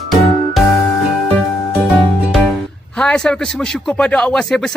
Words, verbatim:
Hai, saya berterima syukur pada Allah, saya besar